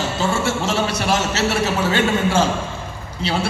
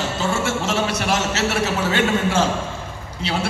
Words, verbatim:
தொடர்ந்து முதலமைச்சராக தேர்ந்தெடுக்கப்பட வேண்டும் என்றால் இங்க வந்து